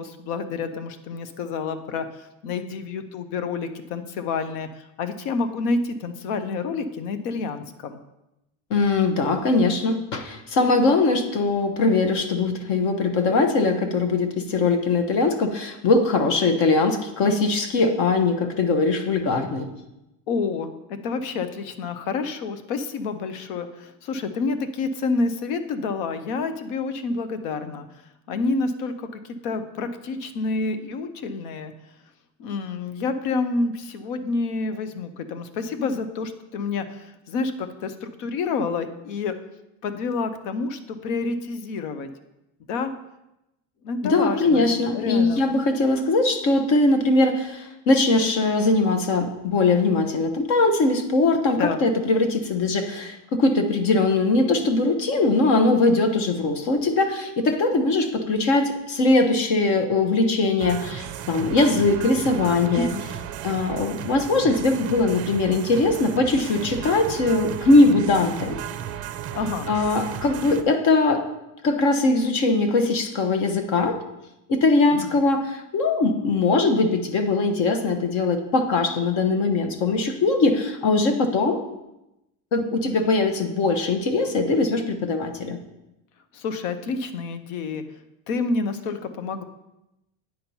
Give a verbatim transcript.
С благодаря тому, что ты мне сказала про найди в "Ютубе" ролики танцевальные. А ведь я могу найти танцевальные ролики на итальянском. М, да, конечно. Самое главное, что проверь, чтобы у твоего преподавателя, который будет вести ролики на итальянском, был хороший итальянский, классический, а не, как ты говоришь, вульгарный. О, это вообще отлично. Хорошо, спасибо большое. Слушай, ты мне такие ценные советы дала. Я тебе очень благодарна. Они настолько какие-то практичные и утильные. М, Я прям сегодня возьму к этому. Спасибо за то, что ты мне, знаешь, как-то структурировала и подвела к тому, что приоритизировать. Да, это Да, важно, конечно. И реально. я бы хотела сказать, что ты, например, начнешь э, заниматься более внимательно там, танцами, спортом, как-то Да. это превратится даже в какую-то определенную, не то чтобы рутину, но оно войдет уже в русло у тебя, и тогда ты можешь подключать следующие э, увлечения, там, язык, рисование. А, Возможно, тебе бы было, например, интересно по чуть-чуть читать э, книгу Данте. Ага. А, как бы это как раз и изучение классического языка Мгм. итальянского. Ну, может быть, бы тебе было интересно это делать пока что на данный момент с помощью книги, а уже потом, как у тебя появится больше интереса, и ты возьмешь преподавателя. Слушай, отличные идеи. Ты мне настолько помогла